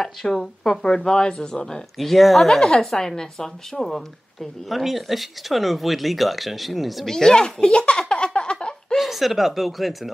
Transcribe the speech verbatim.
actual proper advisors on it. Yeah. I remember her saying this, I'm sure, on B B S. I mean, if she's trying to avoid legal action, she needs to be careful. Yeah, yeah. She said about Bill Clinton,